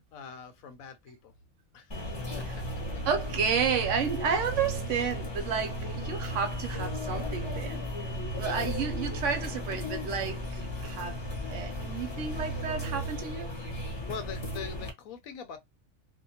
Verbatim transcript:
uh, from bad people. Okay, I I understand, but like you have to have something then. Well, I, you you try to separate, but like have anything like that happen to you? Well, the, the, the cool thing about